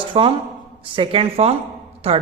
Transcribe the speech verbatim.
form, second form, third